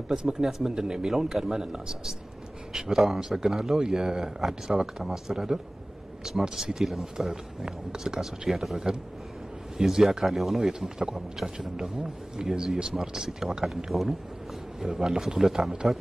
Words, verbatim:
በስ ምክንያት ምንድነው የሚለውን ቀድመን እናንሳስቲ እሺ በጣም አመሰግናለሁ የአዲስ አበባ ከተማ አስተዳደር ስማርት ሲቲ ለመፍጠር ነው እንቅስቃሴዎች ያደረገ ነው የዚህ አካል የሆነው የትምህርት ተቋሞቻችንም ደግሞ የዚህ የስማርት ሲቲ አካል እንዲሆኑ ባለፉት ሁለት ዓመታት